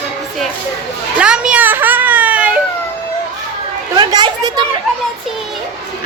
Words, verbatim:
Lamia high. তোমার guys দিয়ে তোমরা